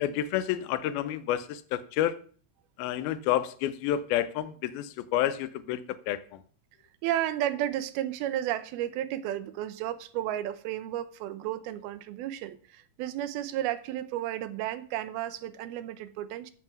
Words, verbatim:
The difference in autonomy versus structure, uh, you know, jobs gives you a platform. Business requires you to build a platform. Yeah, and that the distinction is actually critical because jobs provide a framework for growth and contribution. Businesses will actually provide a blank canvas with unlimited potential.